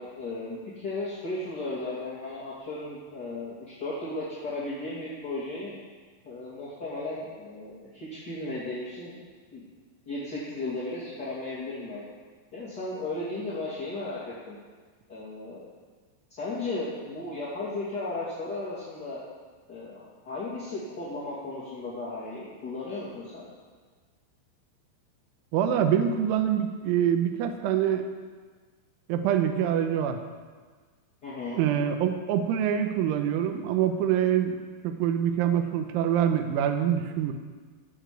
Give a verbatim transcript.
Ee, bir kere süreç uzar zaten. Hani atıyorum e, üç dört yılda çıkarabildiğim bir projeyi e, muhtemelen e, hiç bilmediğim için yedi sekiz yılda bile çıkaramayabilirim ben. Ya sen öyle deyince ben şeyi merak ettim. Ee, Sence bu yapay zeka araçları arasında e, hangisi kodlama konusunda daha iyi? Kullanıyor musun sen? Valla benim kullandığım bir, e, birkaç tane yapay zeka aracı var. Hı hı. Ee, O- OpenAI kullanıyorum ama OpenAI çok böyle mükemmel sonuçlar vermedi, verdiğini düşünmüyorum.